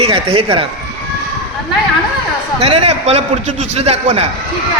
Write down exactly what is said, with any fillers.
ठीक आहे, हे करा. नाही नाही नाही, मला पुढचं दुसरं दाखवा ना.